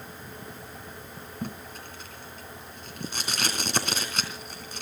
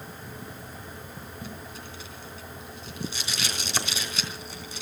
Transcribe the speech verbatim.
(no speech)